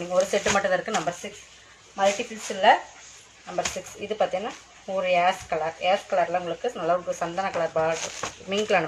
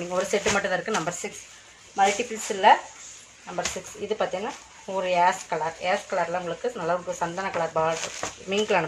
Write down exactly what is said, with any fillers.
ஒரு செட்டு மட்டும் தான் இருக்குது. நம்பர் சிக்ஸ் மல்டிபிள்ஸ் இல்லை. நம்பர் சிக்ஸ் இது பார்த்தீங்கன்னா ஒரு ஆஸ் கலர். ஆஸ் கலரில் உங்களுக்கு நல்லா ஒரு சந்தன கலர் பார்டர், மிங்க் கலர்